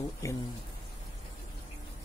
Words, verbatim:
in